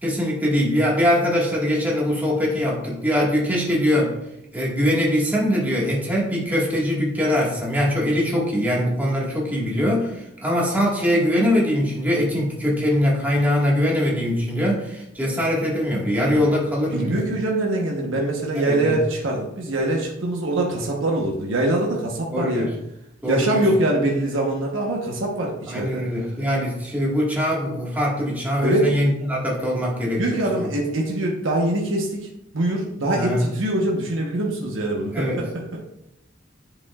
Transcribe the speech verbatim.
Kesinlikle değil. Ya bir arkadaşla da geçen de bu sohbeti yaptık. Ya diyor keşke diyor e, güvenebilsem de diyor ete bir köfteci dükkanı açsam. Yani çok eli çok iyi. Yani bu konuları çok iyi biliyor. Ama salçaya güvenemediğim için diyor, etin kökenine, kaynağına güvenemediğim için diyor, cesaret edemiyor. Yarı yolda kalır. Bilmiyor ki hocam nereden geldiğini. Ben mesela evet. yaylaya çıkardım. Biz yaylaya çıktığımızda orada kasaplar olurdu. Yaylada da kasap var yani. Doğru. Yaşam yok yani belli zamanlarda ama kasap var içeride. Aynen. Yani şey, bu çağ farklı bir çağ. Evet. O yüzden yeniden adapte olmak gerekiyor. Diyor ki adam et, eti diyor daha yeni kestik. Buyur. Daha evet. et titriyor hocam, düşünebiliyor musunuz yani bunu? Evet.